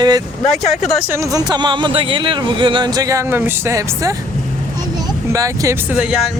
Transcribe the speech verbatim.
Evet, belki arkadaşlarınızın tamamı da gelir bugün. Önce gelmemişti hepsi. Evet. Belki hepsi de gelmiş.